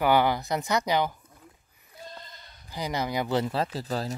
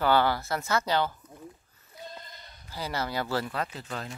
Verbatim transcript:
uh, san sát nhau. Hay nào nhà vườn quá tuyệt vời này.